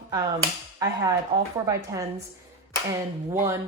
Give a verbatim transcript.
Um, I had all four by tens and one